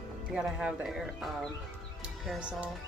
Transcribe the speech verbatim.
You gotta have the air um, parasol.